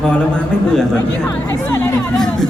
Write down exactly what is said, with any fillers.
พอแล้วมาไม่เบื่อเหรอเนี่ยพีซีเนี่ย